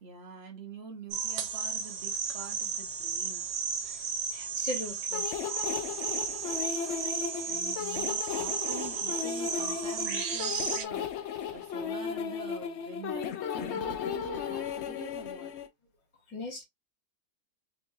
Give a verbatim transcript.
Yeah, and in your nuclear power is a big part of the dream. Absolutely. And it is often people compare nuclear to solar and uh, wind, but it's really the world. Honest,